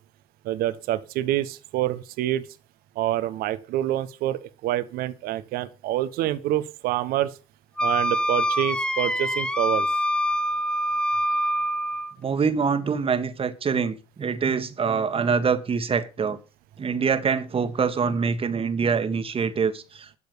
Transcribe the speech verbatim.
whether subsidies for seeds or microloans for equipment uh, can also improve farmers and purchase purchasing powers. Moving on to manufacturing, it is uh, another key sector. India can focus on Make in India initiatives